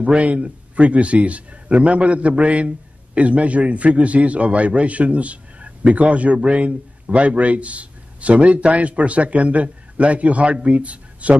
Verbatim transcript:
brain frequencies. Remember that the brain is measured in frequencies or vibrations because your brain vibrates so many times per second like your heart beats. So